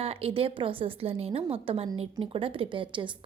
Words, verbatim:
ఇదే ప్రాసెస్లో నేను మొత్తం అన్నిటిని కూడా ప్రిపేర్ చేసుకో